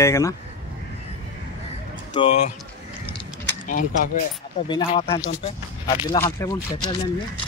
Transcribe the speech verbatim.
ना तो उनका पे आप बेना हुआ था पे और दिला हाथ से बुन सेटल लेंगे